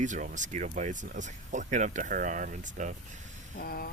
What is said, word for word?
These are all mosquito bites, and I was like holding it up to her arm and stuff. Wow.